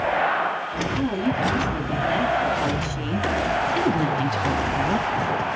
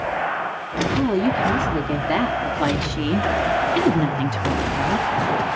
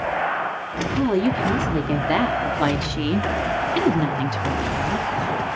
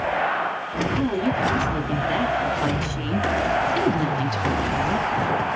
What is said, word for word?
"Oh, you can easily get that," replied she. "It is nothing to worry about."